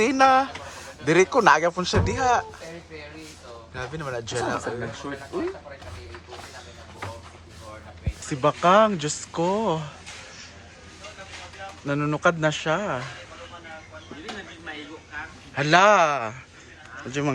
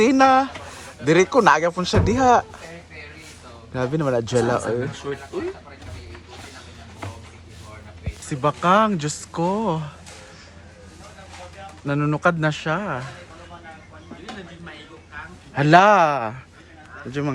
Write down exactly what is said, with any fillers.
Tina, diri ko naagapon sa diha. Grabe naman na jela. Eh. Si Bakang, Diyos ko. Nanunukad na siya. Hala.